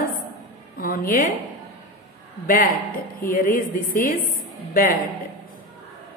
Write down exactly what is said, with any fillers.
on a bat. Here is, this is bat.